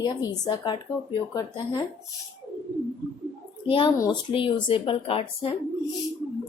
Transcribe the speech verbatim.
या visa card का उपयोग करते हैं। यह मोस्टली यूजेबल कार्ड्स हैं।